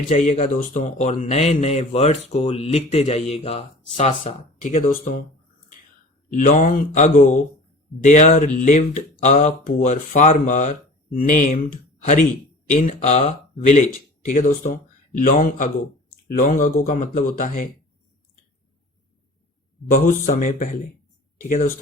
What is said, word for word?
जाइएगा दोस्तों और नए नए वर्ड्स को लिखते जाइएगा साथ साथ, ठीक है दोस्तों। Long ago there lived a poor farmer named Hari in a village, ठीक है दोस्तों। लॉन्ग अगो, लॉन्ग अगो का मतलब होता है बहुत समय पहले, ठीक है दोस्तों।